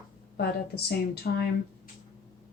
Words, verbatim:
but at the same time,